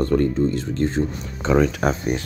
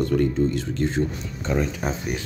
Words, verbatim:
What it do is we give you current affairs.